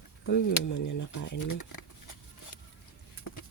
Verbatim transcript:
Ano naman yan nakain mo?